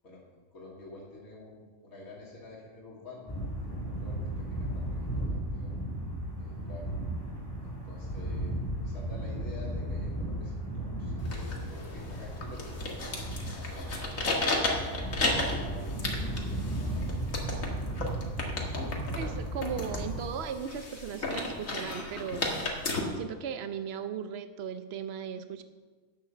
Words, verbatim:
Bueno, Colombia igual tiene un, una gran escena de género urbano, probablemente quienes están poniendo el video, eh, claro. Entonces, esa da la idea de que en Colombia se escucha mucho. Pues como en todo, hay muchas personas que lo escucharán, pero siento que a mí me aburre todo el tema de escuchar